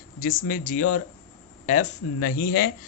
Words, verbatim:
जिसमें जी और एफ नहीं है